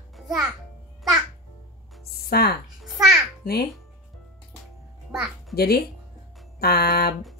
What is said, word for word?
Za. Ta. Sa. Sa. Nih. Ba. Jadi tab